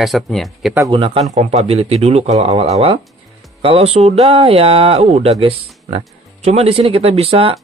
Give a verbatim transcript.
resetnya. Kita gunakan compatibility dulu kalau awal-awal. Kalau sudah ya udah guys. Nah, cuma di sini kita bisa